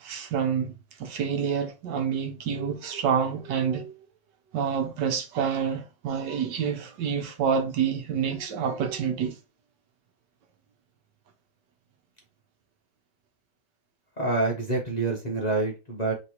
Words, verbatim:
from failure uh, make you strong and uh, prosper uh, if, if for the next opportunity. Uh, exactly, you're saying right, but